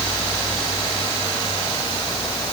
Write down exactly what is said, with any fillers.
(no speech)